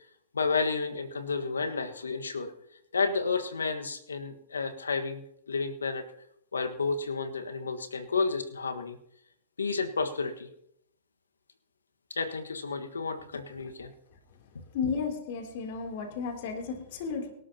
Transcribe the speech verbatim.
By valuing and conserving wildlife, we ensure that the Earth remains in a thriving, living planet where both humans and animals can coexist in harmony, peace, and prosperity. Yeah, thank you so much. If you want to continue, you can. Yes, yes, you know what you have said is absolutely